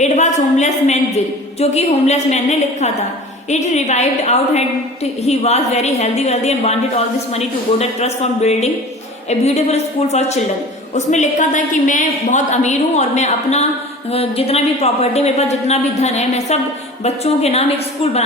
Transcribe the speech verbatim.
It was homeless man will, जो कि homeless man ने लिखा था। It revived out and he was very healthy, wealthy and wanted all this money to go to trust for building a beautiful school for children. उसमें लिखा था कि मैं बहुत अमीर हूँ और मैं अपना जितना भी प्रॉपर्टी, मेरे पास जितना भी धन है, मैं सब बच्चों के नाम एक स्कूल बना